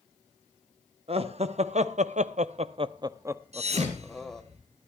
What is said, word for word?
(no speech)